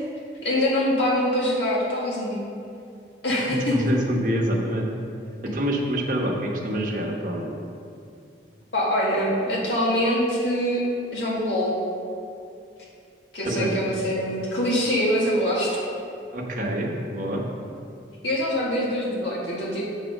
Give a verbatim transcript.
Ainda não me pagam para jogar, está resumido. Sim, exatamente. Então, mas, mas espera lá, o que é que costumas jogar atualmente? Pá, olha, atualmente jogo LOL, que eu A sei que é sério? uma cena de clichê, mas eu gosto. Ok, boa. E eu já jogo desde os dezoito, então tipo.